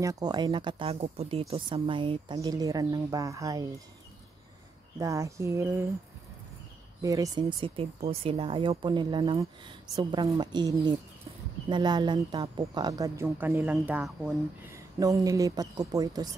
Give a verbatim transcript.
Ako ay nakatago po dito sa may tagiliran ng bahay dahil very sensitive po sila. Ayaw po nila ng sobrang mainit. Nalalanta po kaagad yung kanilang dahon. Noong nilipat ko po ito sa